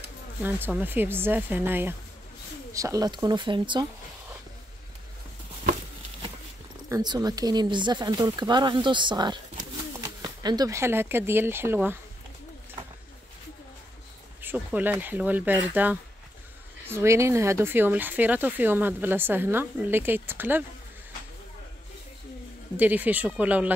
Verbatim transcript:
هانتوما فيه بزاف هنايا ان شاء الله تكونوا فهمتوا. هانتوما كاينين بزاف، عنده الكبار وعنده الصغار، عنده بحال هكا ديال الحلوى شوكولا، الحلوى البارده زوينين هادو، فيهم الحفيرات وفيهم هاد البلاصه هنا ملي كيتقلب ديري فيه شوكولا ولا